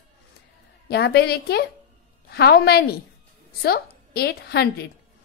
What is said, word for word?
यहाँ पे देखिए how many, so eight hundred.